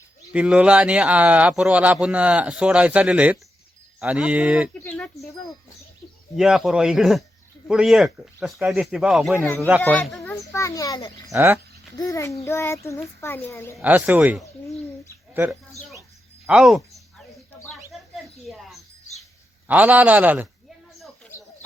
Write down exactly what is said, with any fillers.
पिल्लोला आणि अपूर्वाला आपण सोडायला चाललेले आहेत. आणि या अपूर्वा इकडं पुढे ये, कसं काय दिसते भावा बहिणी दाखवाय. हा डोळ्यातूनच पाणी आलं असं होय. तर आओ आलं आलं आलं आलं